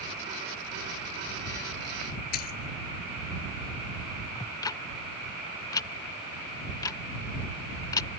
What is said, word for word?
(no speech)